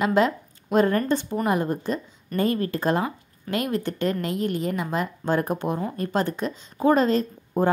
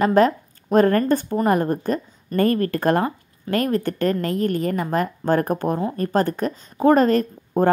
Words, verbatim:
நம்ம ஒரு ரெண்டு ஸ்பூன் அளவுக்கு நெய் விட்டுக்கலாம். நெய் விட்டுட்டு நெய்யிலேயே நம்ம வறுக்க போகிறோம். இப்போ அதுக்கு கூடவே ஒரு